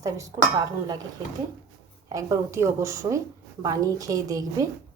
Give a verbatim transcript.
Pasta biscuit দারুণ লাগে খেতে, একবার অতি অবশ্যই বানিয়ে খেয়ে দেখবে।